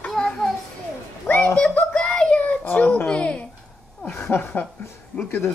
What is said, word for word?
Wait, uh, they forgot your uh-huh. Look at the